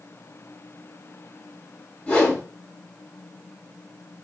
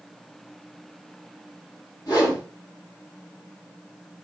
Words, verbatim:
(no speech)